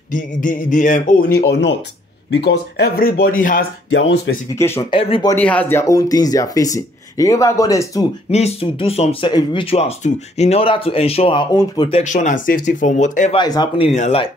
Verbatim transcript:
the, the, the um, Ooni or not. Because everybody has their own specification. Everybody has their own things they are facing. The River Goddess too needs to do some rituals too in order to ensure her own protection and safety from whatever is happening in her life.